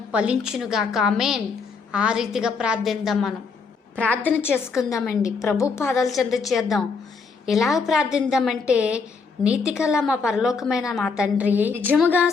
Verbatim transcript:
ఫలించునుగాక. ఆమేన్. ఆ రీతిగా ప్రార్థిద్దాం. మనం ప్రార్థన చేసుకుందామండి. ప్రభు పాదాల చెంత చేద్దాం. ఎలా ప్రార్థిద్దామంటే, నీతి కల్లా మా పరలోకమైన మా తండ్రి, నిజముగా